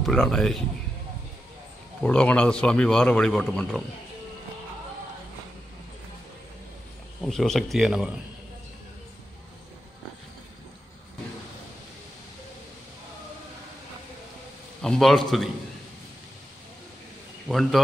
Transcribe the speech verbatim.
பிள்ளாநாயகி புலோகநாத சுவாமி வார வழிபாட்டு மன்றம். ஓம் சிவசக்தியே நம. அம்பாள் ஸ்துதி. ஒன்